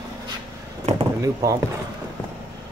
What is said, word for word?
the new pump.